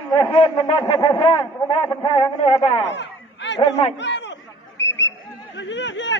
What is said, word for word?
Mungkin memaksa pasang, semua pencahayan ini ada. Remai.